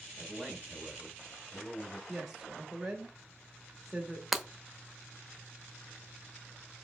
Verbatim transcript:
At length, however. Yes, Uncle Red said that